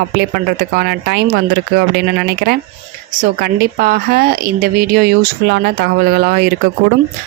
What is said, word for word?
Apply பண்ணுறதுக்கான time வந்திருக்கு அப்படின்னு நினைக்கிறேன். ஸோ கண்டிப்பாக இந்த வீடியோ யூஸ்ஃபுல்லான தகவல்களாக இருக்கக்கூடும்.